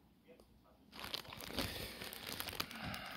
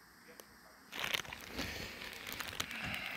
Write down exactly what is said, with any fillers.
(no speech)